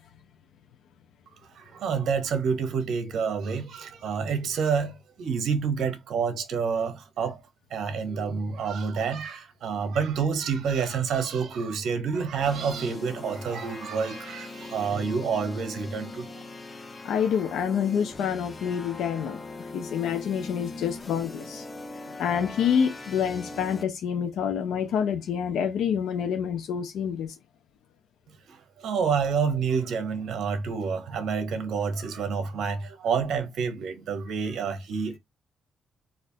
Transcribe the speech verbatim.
Uh, that's a beautiful takeaway. Uh, it's uh, easy to get caught uh, up uh, in the uh, modern, uh, but those deeper lessons are so crucial. Do you have a favorite author whose work uh, you always return to? I do. I'm a huge fan of Neil Gaiman. His imagination is just boundless. And he blends fantasy, mytholo- mythology, and every human element so seamlessly. Oh, I love Neil Gaiman uh, too. Uh, American Gods is one of my all-time favorite. The way uh, he